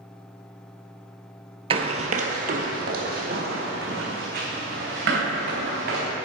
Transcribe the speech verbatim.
(no speech)